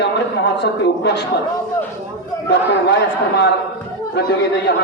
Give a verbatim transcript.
अमृत महोत्सव के उपलक्ष्य पर डॉक्टर वाई एस परमार प्रतियोगिता यहाँ